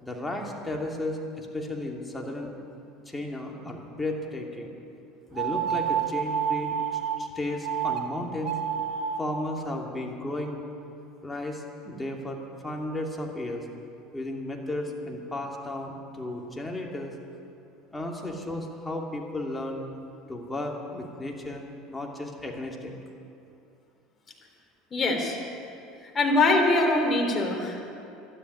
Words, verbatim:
The rice terraces, especially in southern China, are breathtaking. They look like a chain free stays on mountains. Farmers have been growing rice there for hundreds of years using methods and passed down through generators. Also, it shows how people learn to work with nature, not just against it. Yes. And while we are on nature,